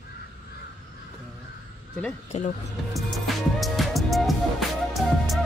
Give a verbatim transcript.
चले चलो।